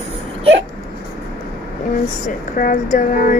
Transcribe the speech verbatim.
One sec, cross the line.